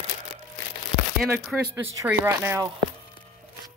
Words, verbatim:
in a Christmas tree right now.